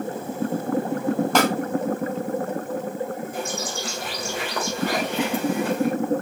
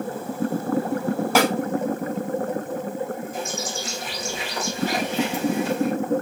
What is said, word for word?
(no speech)